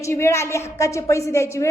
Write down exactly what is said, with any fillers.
वेळ आली, हक्काचे पैसे द्यायची वेळ